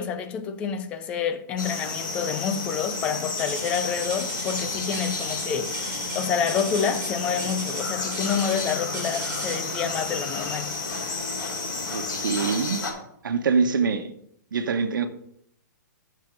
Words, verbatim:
O sea, de hecho tú tienes que hacer entrenamiento de músculos para fortalecer alrededor, porque sí tienes como que, o sea, la rótula se mueve mucho. O sea, si tú no mueves la rótula, se desvía más de lo normal. Sí. A mí también se me... Yo también tengo